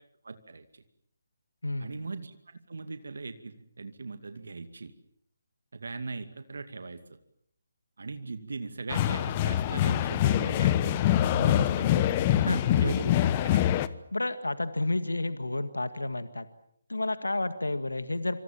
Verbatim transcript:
सुरुवात करायची आणि हं. मग जी माणसं मदतीला येतील, त्यांची मदत घ्यायची. सगळ्यांना एकत्र ठेवायचं आणि जिद्दीने सगळ्यांना बरं आता तुम्ही जे हे भुवन पात्र म्हणतात, तुम्हाला काय वाटतंय बरं हे जर